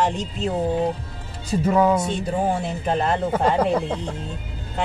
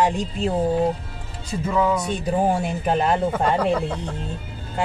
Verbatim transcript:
Alipio, si Drone, si Drone and Kalalo family.